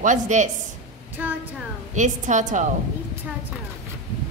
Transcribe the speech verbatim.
What's this? Turtle. It's turtle. It's turtle.